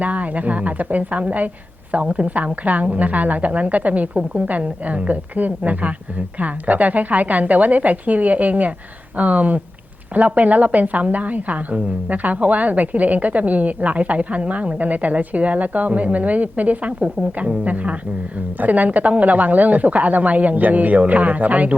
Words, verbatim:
ได้นะคะอาจจะเป็นซ้ำได้สองถึงสามครั้งนะคะหลังจากนั้นก็จะมีภูมิคุ้มกันเกิดขึ้นนะคะค่ะก็จะคล้ายๆกันแต่ว่าในแบคทีเรียเองเนี่ยเราเป็นแล้วเราเป็นซ้ำได้ค่ะนะคะเพราะว่าแบคทีเรียเองก็จะมีหลายสายพันธุ์มากเหมือนกันในแต่ละเชื้อแล้วก็มันไม่ไม่ได้สร้างภูมิคุ้มกันนะคะฉะนั้นก็ต้องระวังเรื่องสุขอนามัยอย่างดีอย่างเดียวเลยนะครับ